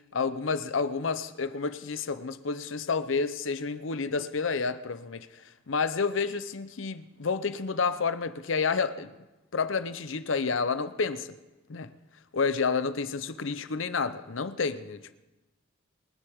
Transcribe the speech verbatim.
Algumas, algumas, é como eu te disse, algumas posições talvez sejam engolidas pela I A, provavelmente. Mas eu vejo assim que vão ter que mudar a forma, porque a I A, propriamente dito, a I A ela não pensa, né? Hoje ela não tem senso crítico nem nada. Não tem. É, tipo,